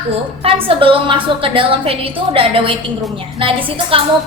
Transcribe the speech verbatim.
Aku kan sebelum masuk ke dalam venue itu udah ada waiting roomnya. Nah di situ kamu